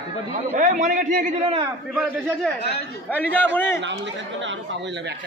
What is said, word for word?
এই মনিকে ঠিক কিছু না পেপারে বেশি আছে এই লিজা বনি নাম লেখার জন্য আরো কাগজ লাগবে।